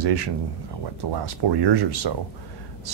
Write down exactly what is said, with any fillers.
What, the last four years or so,